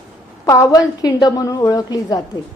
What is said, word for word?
पावन खिंड म्हणून ओळखली जाते.